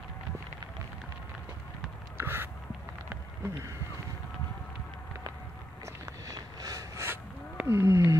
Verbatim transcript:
Mm.